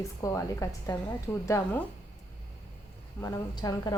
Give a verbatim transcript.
తీసుకోవాలి ఖచ్చితంగా. చూద్దాము మనం చంకర